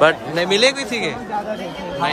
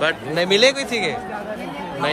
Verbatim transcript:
but नहीं मिले कोई थी के